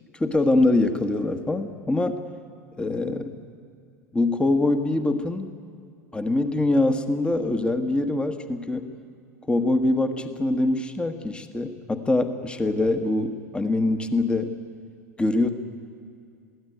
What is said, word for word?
kötü adamları yakalıyorlar falan. Ama e, bu Cowboy Bebop'ın anime dünyasında özel bir yeri var. Çünkü Cowboy Bebop çıktığında demişler ki işte, hatta şeyde bu animenin içinde de görüyor